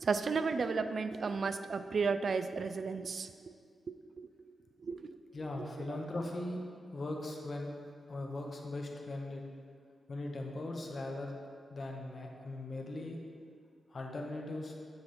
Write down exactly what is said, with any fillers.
Sustainable development uh, must uh, prioritize resilience. Yeah, philanthropy works when uh, works best when it when it empowers rather than ma- merely alternatives